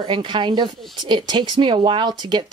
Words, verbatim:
and kind of, it takes me a while to get